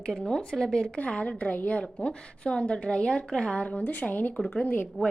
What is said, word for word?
வைக்கணும். சில பேருக்கு ஹேர் ட்ரையாக இருக்கும். ஸோ அந்த ட்ரையாக இருக்கிற ஹேர் வந்து ஷைனி கொடுக்குற இந்த எக்